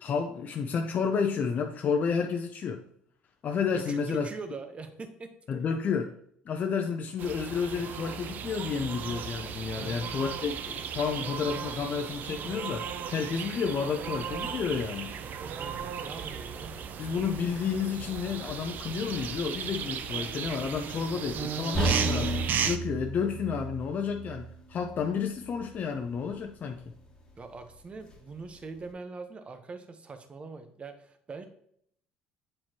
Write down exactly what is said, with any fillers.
Halk, şimdi sen çorba içiyorsun. Hep çorbayı herkes içiyor. Affedersin Dökü, mesela döküyor da yani. döküyor. Affedersin biz şimdi Özgür Özel'i tuvalete gitmiyoruz diye mi gidiyoruz yani dünyada? Yani tuvalette tamam fotoğrafını kamerasını çekmiyoruz da herkes gidiyor. Bu adam tuvalete gidiyor yani. Biz bunu bildiğiniz için ne adamı kınıyor muyuz? Yok biz de gidiyoruz tuvalete ne var? Adam çorba da içiyor. Tamam abi. Döküyor. E döksün abi ne olacak yani? Halktan birisi sonuçta yani bu ne olacak sanki? Ya aksine bunu şey demen lazım ya arkadaşlar saçmalamayın. Yani ben